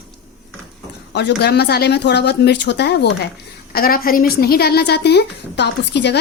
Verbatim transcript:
और जो गरम मसाले में थोड़ा बहुत मिर्च होता है वो है। अगर आप हरी मिर्च नहीं डालना चाहते हैं तो आप उसकी जगह